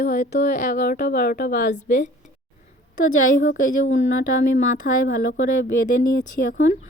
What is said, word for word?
হয়তো এগারোটা বারোটা বাজবে। তো যাই হোক, এই যে উন্নাটা আমি মাথায় ভালো করে বেঁধে নিয়েছি। এখন